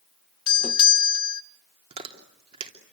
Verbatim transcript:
(no speech)